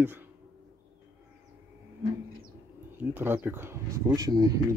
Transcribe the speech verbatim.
И трапик скрученный.